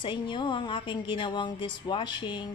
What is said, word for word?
sa inyo ang aking ginawang dishwashing